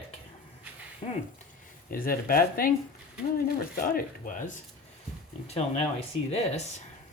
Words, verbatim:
Hmm. Is that a bad thing? Well, I never thought it was until now I see this.